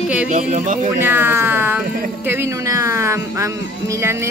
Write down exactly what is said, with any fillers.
Kevin una, Kevin una um, milanesa.